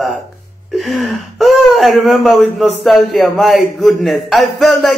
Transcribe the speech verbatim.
I remember with nostalgia, my goodness. I felt like